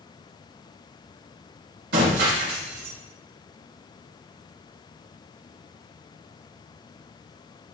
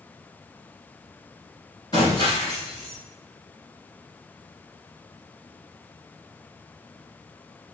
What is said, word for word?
(no speech)